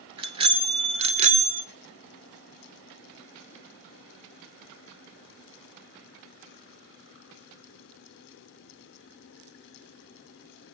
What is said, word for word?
(no speech)